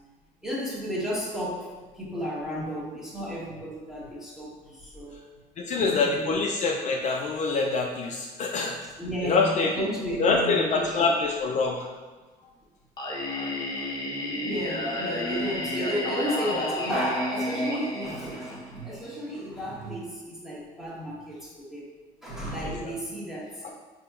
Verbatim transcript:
You know, these people they just stop people at random. It's not everybody that they stop. So The thing is that the police sef might have even left that place. They don't yeah, stay go to they a don't stay in a particular um place for long. yeah, yeah, they don't. They don't they don't stay in a particular if especially if especially if that place is like bad market for them. Like if they see that